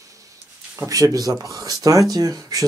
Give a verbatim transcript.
Вообще без запаха. Кстати, вообще